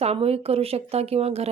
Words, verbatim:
सामूहिक करू शकता किंवा घरात